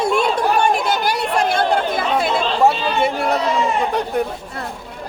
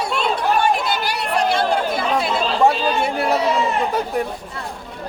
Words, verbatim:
ಏನು ಹೇಳೋದು ನಮಗೆ ಗೊತ್ತಾಗ್ತಾ ಇಲ್ಲ.